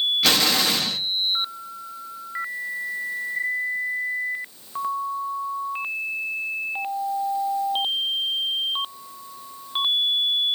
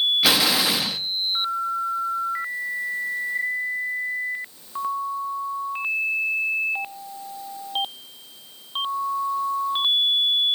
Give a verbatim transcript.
(no speech)